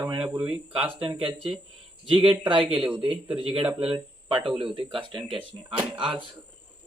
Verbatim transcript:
महिन्यापूर्वी caste and कॅचचे G gate try केले होते, तर जी गेट आपल्याला पाठवले होते कास्ट अँड कॅचने, आणि आज